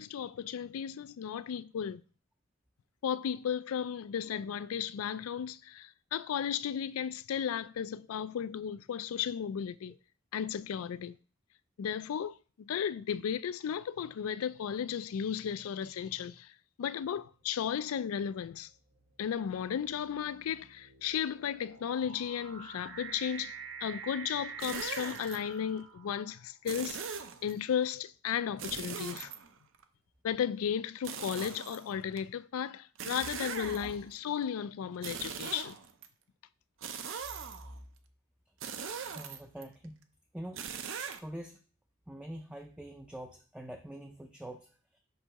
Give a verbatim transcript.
to opportunities is not equal. For people from disadvantaged backgrounds, a college degree can still act as a powerful tool for social mobility and security. Therefore, the debate is not about whether college is useless or essential, but about choice and relevance. In a modern job market shaped by technology and rapid change, a good job comes from aligning one's skills, interests, and opportunities, whether gained through college or alternative path, rather than relying solely on formal education. Uh, definitely. You know, today's many high paying jobs and uh, meaningful jobs